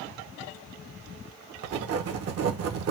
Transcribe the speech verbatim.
(no speech)